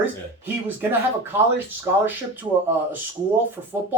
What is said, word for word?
Yeah. He was going to have a college scholarship to a, a school for football.